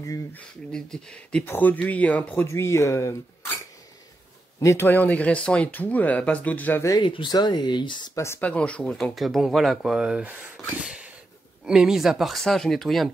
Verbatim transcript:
du, des, des produits, un produit euh, nettoyant, dégraissant et tout, à base d'eau de javel et tout ça, et il se passe pas grand chose. Donc bon, voilà quoi. Mais mis à part ça, j'ai nettoyé un